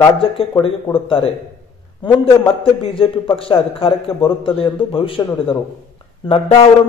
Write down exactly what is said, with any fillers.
ರಾಜ್ಯಕ್ಕೆ ಕೊಡುಗೆ ಕೊಡುತ್ತಾರೆ. ಮುಂದೆ ಮತ್ತೆ ಬಿಜೆಪಿ ಪಕ್ಷ ಅಧಿಕಾರಕ್ಕೆ ಬರುತ್ತದೆ ಎಂದು ಭವಿಷ್ಯ ನುಡಿದರು. ನಡ್ಡಾ ಅವರನ್ನು